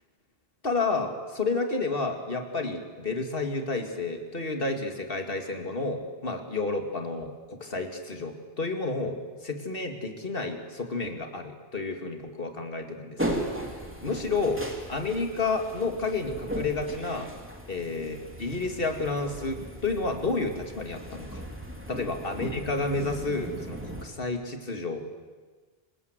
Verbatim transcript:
ただ、それだけではやっぱりベルサイユ体制という第一次世界大戦後の、まあ、ヨーロッパの国際秩序というものを説明できない側面があるというふうに僕は考えてるんです。むしろアメリカの陰に隠れがちな、えー、イギリスやフランスというのはどういう立場にあったのか。例えばアメリカが目指すその国際秩序